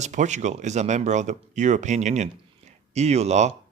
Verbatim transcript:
Portugal is a member of the European Union, E U law